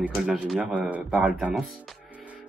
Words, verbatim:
École d'ingénieur euh, par alternance.